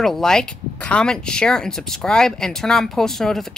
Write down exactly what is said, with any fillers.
to like, comment, share, and subscribe, and turn on post notifications.